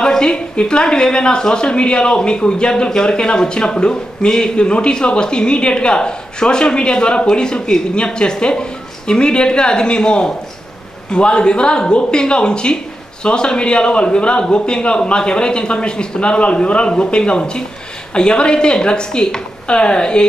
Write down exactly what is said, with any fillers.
కాబట్టి ఇట్లాంటివి ఏమైనా సోషల్ మీడియాలో మీకు విద్యార్థులకు ఎవరికైనా వచ్చినప్పుడు మీకు నోటీసులోకి వస్తే ఇమీడియట్గా సోషల్ మీడియా ద్వారా పోలీసులకి విజ్ఞప్తి చేస్తే ఇమీడియట్గా అది మేము వాళ్ళ వివరాలు గోప్యంగా ఉంచి సోషల్ మీడియాలో వాళ్ళ వివరాలు గోప్యంగా మాకు ఎవరైతే ఇన్ఫర్మేషన్ ఇస్తున్నారో వాళ్ళ వివరాలు గోప్యంగా ఉంచి ఎవరైతే డ్రగ్స్కి